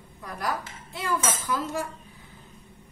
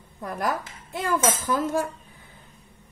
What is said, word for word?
Voilà. Et on va prendre